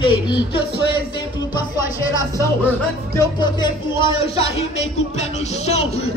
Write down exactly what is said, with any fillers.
Que eu sou exemplo pra sua geração. Antes de eu poder voar, eu já rimei com o pé no chão.